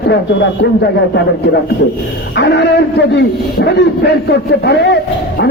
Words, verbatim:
ওরা কোন জায়গায় তাদেরকে রাখছে। আনারের যদি হদিস বের করতে পারে